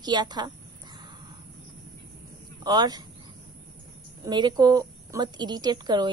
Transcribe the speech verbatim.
किया था। और मेरे को मत इरिटेट करो